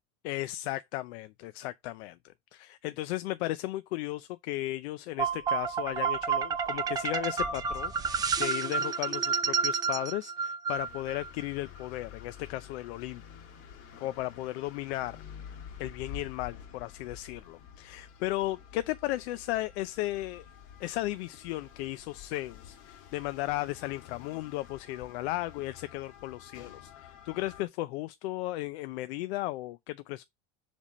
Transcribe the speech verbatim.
Exactamente, exactamente. Entonces me parece muy curioso que ellos en este caso hayan hecho lo- como que sigan ese patrón de ir derrocando a sus propios padres para poder adquirir el poder, en este caso del Olimpo, como para poder dominar el bien y el mal, por así decirlo. Pero, ¿qué te pareció esa, ese, esa división que hizo Zeus de mandar a Hades al inframundo, a Poseidón al lago y él se quedó por los cielos? ¿Tú crees que fue justo en, en medida o qué tú crees?